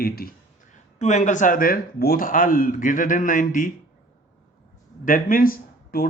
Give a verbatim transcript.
eighty. Two angles are there, both are greater than ninety. That means total